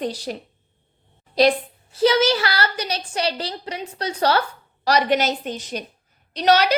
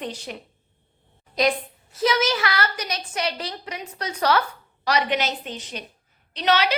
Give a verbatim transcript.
organization. Yes, here we have the next heading, principles of organization. In order